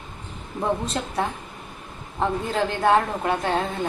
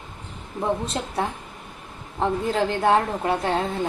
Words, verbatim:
बघू शकता अगदी रवेदार ढोकळा तयार झाला.